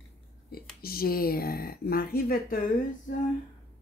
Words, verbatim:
J'ai euh, ma riveteuse